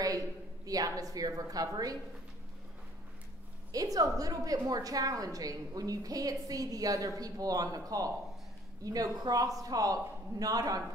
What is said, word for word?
the atmosphere of recovery. It's a little bit more challenging when you can't see the other people on the call. You know, crosstalk not on